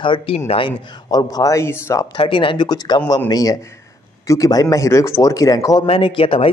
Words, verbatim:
Thirty nine. और भाई साहब थर्टी नाइन भी कुछ कम वम नहीं है, क्योंकि भाई मैं हीरोइक फोर की रैंक हूँ और मैंने किया था भाई